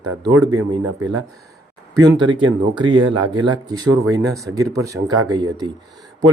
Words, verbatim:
દોઢ બે મહિના પહેલાં પ્યુન તરીકે નોકરીએ લાગેલા કિશોર વયના સગીર પર શંકા ગઈ હતી.